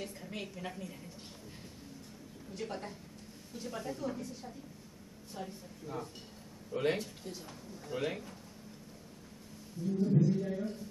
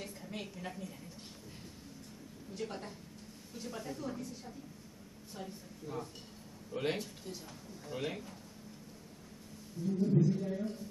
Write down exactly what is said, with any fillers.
इस घर में एक मिनट नहीं रहने दूंगी। मुझे पता है, मुझे पता है तू और किससे शादी। Sorry sir. हाँ रोलिंग रोलिंग